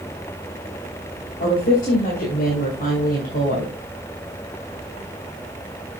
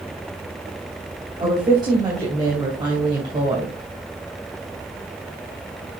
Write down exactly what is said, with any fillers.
Over fifteen hundred men were finally employed.